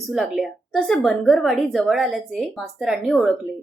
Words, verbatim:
दिसू लागल्या. तसे बनगरवाडी जवळ आल्याचे मास्तरांनी ओळखले.